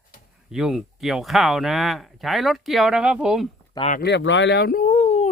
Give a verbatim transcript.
ยุ่งเกี่ยวข้าวนะใช้รถเกี่ยวนะครับผมตากเรียบร้อยแล้วนู่น